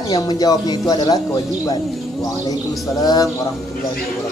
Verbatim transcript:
Yang menjawabnya itu adalah kewajiban. Waalaikumsalam warahmatullahi wabarakatuh.